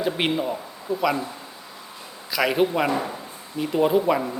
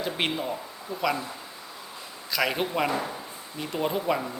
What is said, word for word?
จะบินออกทุกวันไข่ทุกวันมีตัวทุกวัน